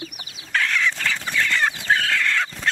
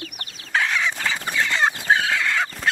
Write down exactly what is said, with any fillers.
(no speech)